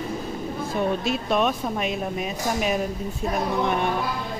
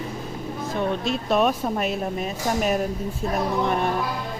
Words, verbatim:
So dito sa may lamesa meron din silang mga